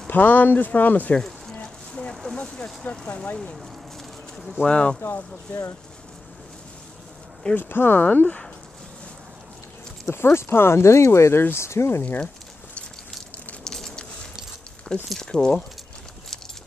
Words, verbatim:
Pond is promised here. Yeah, they, have, they must have got struck by lightning. It's wow. Off up there. Here's pond. The first pond anyway, there's two in here. This is cool.